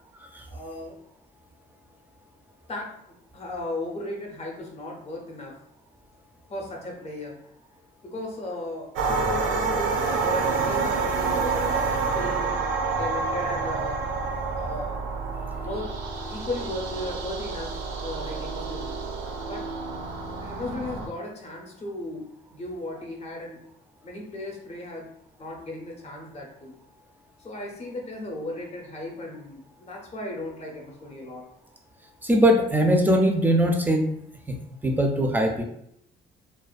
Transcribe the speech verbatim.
Uh, that uh, overrated hype is not worth enough for such a player because uh, their team is still talented and uh, uh, worth equally worth, worthy enough uh, rating to this. But M S Dhoni has got a chance to give what he had, and many players today are not getting the chance that too. So I see that as an overrated hype, and that's why I don't like M S Dhoni a lot. See, but M S Dhoni did not send people to hype it.